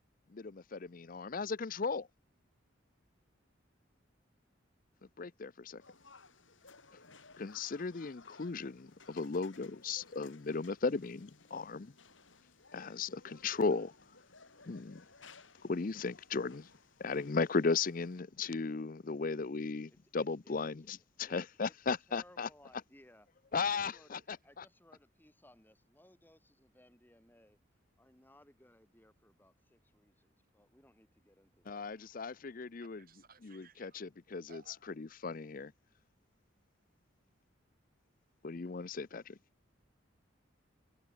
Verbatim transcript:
methamphetamine arm as a control. A break there for a second. Consider the inclusion of a low dose of methamphetamine arm as a control. Hmm. What do you think, Jordan? Adding microdosing in to the way that we double blind. Terrible idea. I, wrote, I just wrote a piece on this. Low doses of M D M A are not a good idea for about six reasons, but we don't need to get into that. Uh, I just I figured you would you would catch it because it's pretty funny here. What do you want to say, Patrick?